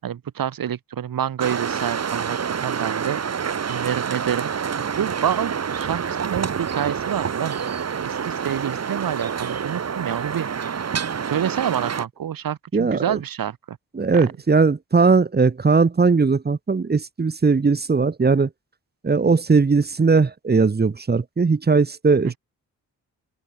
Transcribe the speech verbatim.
Hani bu tarz elektronik manga vesaire konularından ben de dinlerim ederim. Bu Bal şarkısının öyle bir hikayesi var. Ben eski sevgilisiyle mi alakalı? Unuttum ya. Onu bir söylesene bana kanka. O şarkı çünkü Ya güzel bir şarkı. Yani. evet yani Ta, e, Kaan Tangöz'e kankam eski bir sevgilisi var. Yani e, o sevgilisine e, yazıyor bu şarkıyı. Hikayesi de